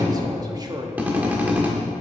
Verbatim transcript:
These ones are shorter.